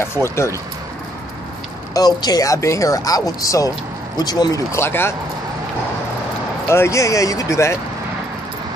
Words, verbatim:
At four thirty. Okay, I've been here an hour, so what you want me to do, clock out? Uh, yeah, yeah, you could do that.